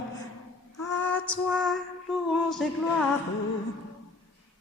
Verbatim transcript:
À toi, louange et gloire.